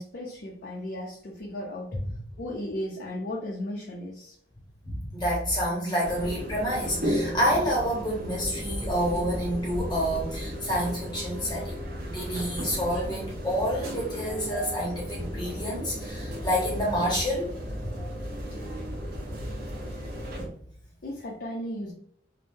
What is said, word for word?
spaceship and he has to figure out who he is and what his mission is. That sounds like a great premise. I love a good mystery uh, woven into a science fiction setting. Did he solve it all with his uh, scientific brilliance, like in The Martian? He certainly used